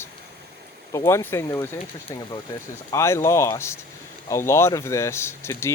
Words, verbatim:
But one thing that was interesting about this is I lost a lot of this to D